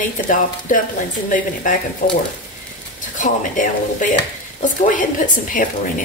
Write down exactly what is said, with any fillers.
eat the dumplings and moving it back and forth to calm it down a little bit. Let's go ahead and put some pepper in it.